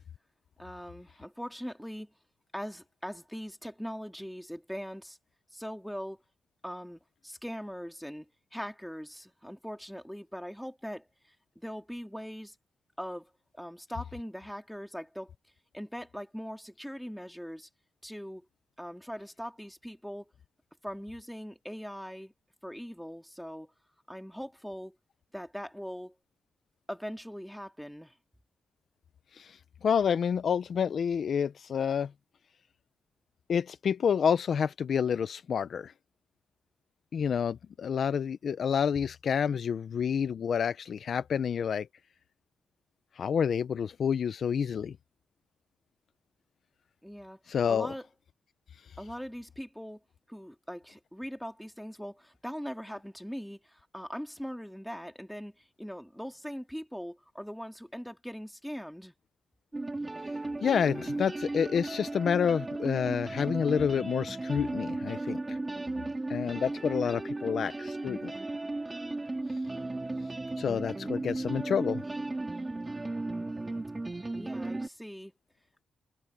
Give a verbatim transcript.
Um, unfortunately, as as these technologies advance, so will um, scammers and hackers. Unfortunately, but I hope that there'll be ways of um, stopping the hackers. Like they'll invent like more security measures to um, try to stop these people from using A I for evil. So I'm hopeful that that will eventually happen. Well, I mean, ultimately, it's uh, it's people also have to be a little smarter. You know, a lot of the, a lot of these scams, you read what actually happened, and you're like, how are they able to fool you so easily? Yeah, a So, lot of a lot of these people who like read about these things, well, that'll never happen to me. Uh, I'm smarter than that, and then you know those same people are the ones who end up getting scammed. yeah, it's not. it- It's just a matter of uh, having a little bit more scrutiny, I think, and that's what a lot of people lack, scrutiny. So that's what gets them in trouble. Yeah, I see.